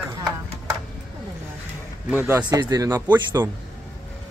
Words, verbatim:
Мы, да, съездили на почту.